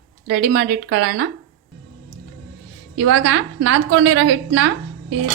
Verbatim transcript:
Ready ಮಾಡಿ ಇಟ್ಕೊಳ್ಳೋಣ. ಇವಾಗ ನಾದ್ಕೊಂಡಿರೋ ಹಿಟ್ಟನ್ನ